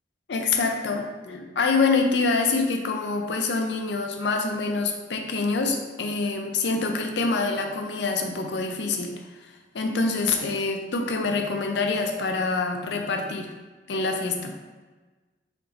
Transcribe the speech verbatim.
Exacto. Ay, bueno, y te iba a decir que como pues son niños más o menos pequeños, eh, siento que el tema de la comida es un poco difícil. Entonces, eh, ¿tú qué me recomendarías para repartir en la fiesta?